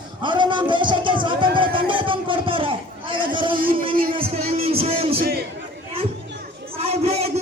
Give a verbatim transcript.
ಅವರು ನಮ್ಮ ದೇಶಕ್ಕೆ ಸ್ವಾತಂತ್ರ್ಯ ತಂದೆ ತಂದು ಕೊಡ್ತಾರೆ.